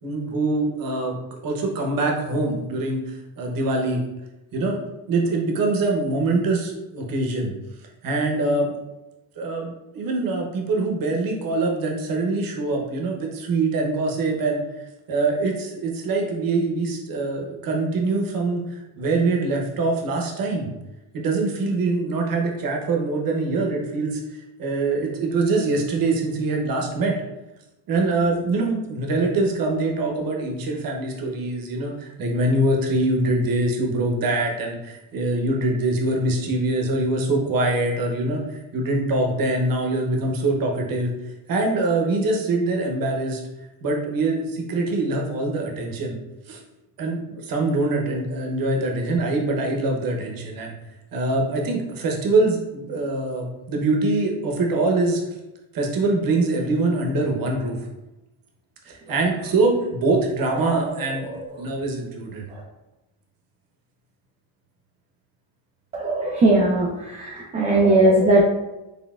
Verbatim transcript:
who who, uh, also come back home during uh, Diwali. You know, it, it becomes a momentous occasion, and uh, uh, even uh, people who barely call up that suddenly show up, you know, with sweet and gossip, and uh, it's it's like we we uh, continue from where we had left off last time. It doesn't feel we not had a chat for more than a year. It feels uh, it, it was just yesterday since we had last met. And uh, you know, relatives come, they talk about ancient family stories. You know, like when you were three, you did this, you broke that, and uh, you did this. You were mischievous, or you were so quiet, or you know, you didn't talk then. Now you have become so talkative, and uh, we just sit there embarrassed, but we are secretly love all the attention. And some don't atten- enjoy the attention. I but I love the attention, and uh, I think festivals. Uh, the beauty of it all is festival brings everyone under one roof, and so both drama and love is included. Yeah, and yes, that